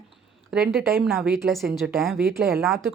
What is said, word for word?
ரெண்டு டைம் நான் வீட்டில் செஞ்சுட்டேன். வீட்டில் எல்லாத்துக்கும்